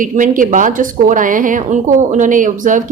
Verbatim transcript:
treatment के बाद जो स्कोर आए हैं उनको उन्होंने ऑब्जर्व